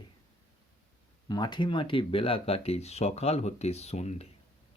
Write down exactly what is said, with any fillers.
মাঠে মাঠে বেলা কাটে সকাল হতে সন্ধে।